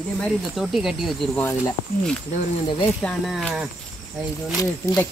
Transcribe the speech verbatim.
இதே மாதிரி இந்த தொட்டி கட்டி வச்சுருக்கோம். அதில் இதை ஒரு இந்த வேஸ்டான இது வந்து சிண்டெக்ஸ்